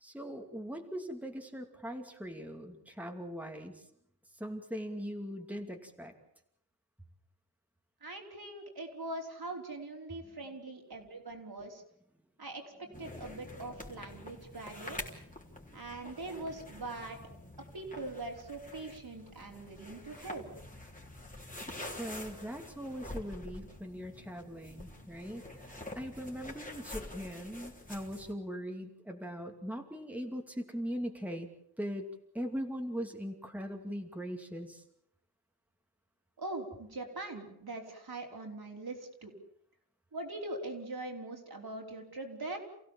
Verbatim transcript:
So, what was the biggest surprise for you, travel wise? Something you didn't expect? I think it was how genuinely friendly everyone was. I expected a bit of language barrier, and there was, but uh, people were so patient and willing to help. So, that's always a relief when you're traveling, right? I remember in Japan, I was so worried about not being able to communicate, but everyone was incredibly gracious. Oh, Japan, that's high on my list too. What did you enjoy most about your trip there?